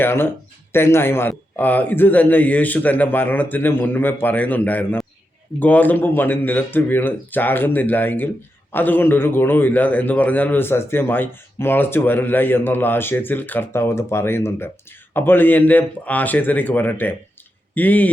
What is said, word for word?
ാണ് തെങ്ങായി മാറി. ഇത് തന്നെ യേശു തൻ്റെ മരണത്തിന് മുന്നമേ പറയുന്നുണ്ടായിരുന്നു. ഗോതമ്പ് മണി നിലത്ത് വീണ് ചാകുന്നില്ല എങ്കിൽ അതുകൊണ്ടൊരു ഗുണവുമില്ല എന്ന് പറഞ്ഞാൽ ഒരു സസ്യമായി മുളച്ചു വരില്ല എന്നുള്ള ആശയത്തിൽ കർത്താവ് അത് പറയുന്നുണ്ട്. അപ്പോൾ എൻ്റെ ആശയത്തിലേക്ക് വരട്ടെ. ഈ